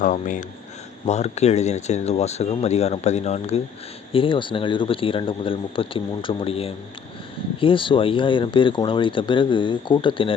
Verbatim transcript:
ஆமீன். மார்க்கு எழுதிய நற்செய்தி வாசகம் அதிகாரம் பதினான்கு இறைவசனங்கள் இருபத்தி இரண்டு முதல் முப்பத்தி மூன்று முடிய. இயேசு ஐயாயிரம் பேருக்கு உணவளித்த பிறகு கூட்டத்தினர்